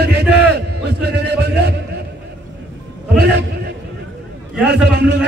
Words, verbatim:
घ्यायचं वस्तू देणे बंद. या सब हम लोग